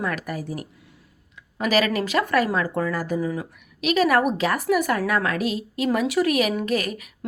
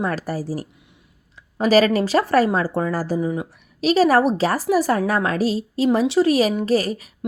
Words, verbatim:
ಮಾಡ್ತಾಯಿದ್ದೀನಿ. ಒಂದೆರಡು ನಿಮಿಷ ಫ್ರೈ ಮಾಡ್ಕೊಳ್ಳೋಣ ಅದನ್ನು. ಈಗ ನಾವು ಗ್ಯಾಸ್ನ ಸಣ್ಣ ಮಾಡಿ ಈ ಮಂಚೂರಿಯನ್ಗೆ